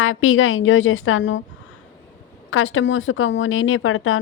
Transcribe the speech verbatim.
హ్యాపీగా ఎంజాయ్ చేస్తాను. కష్టమో సుఖమో నేనే పడతాను.